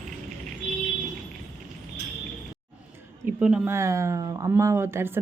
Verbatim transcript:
இப்போ நம்ம அம்மாவை தரிசனம்